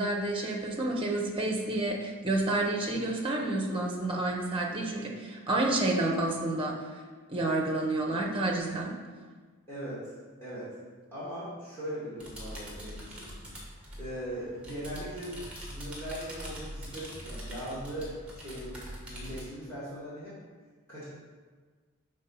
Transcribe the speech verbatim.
de şey yapıyorsun ama Kevin Space diye gösterdiği şeyi göstermiyorsun aslında, aynı sertliği, çünkü aynı şeyden aslında yargılanıyorlar, tacizden. Evet, evet. Ama şöyle bir durum var benim için. Ee, genellikle sinirlerken o dizilerin, yani yağlı şey, birleştirilmiş versiyonlarını hep kaçırıyorlar.